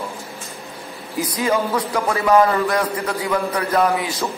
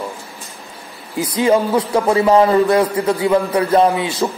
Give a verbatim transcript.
इसी अंगुष्ठ परिमाण हृदय स्थित जीवंतर्जामी